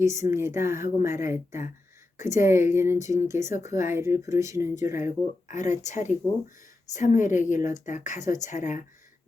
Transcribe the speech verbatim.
있습니다 하고 말하였다. 그제야 엘리는 주님께서 그 아이를 부르시는 줄 알고 알아차리고 사무엘에게 일렀다. 가서 자라.